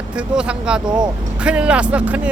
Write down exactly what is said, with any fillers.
드도 상가도 큰일 났어 큰일.